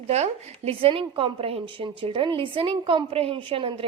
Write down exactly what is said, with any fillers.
The listening comprehension, children. Listening comprehension andre